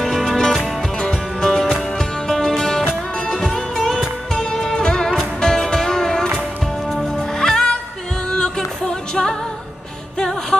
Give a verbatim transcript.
I've been looking for a job. There are